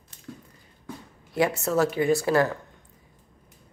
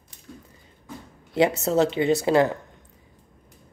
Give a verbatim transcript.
Yep, so look, you're just going to